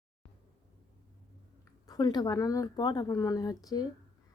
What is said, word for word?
ফুলটা বানানোর পর আমার মনে হচ্ছে